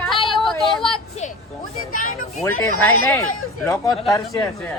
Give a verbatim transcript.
Voltage થાય નહીં, લોકો તરસે છે.